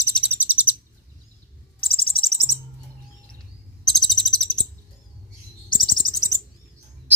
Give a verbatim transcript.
(no speech)